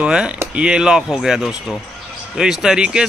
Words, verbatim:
जो है ये लॉक हो गया दोस्तों। तो इस तरीके